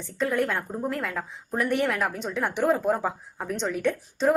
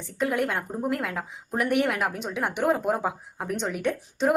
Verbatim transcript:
சிக்கல்களே வேணாம், குடும்பமே வேண்டாம், குழந்தையே வேண்டாம் அப்படின்னு சொல்லிட்டு நான் துறவர போறேன்ப்பா அப்படின்னு சொல்லிட்டு துறவ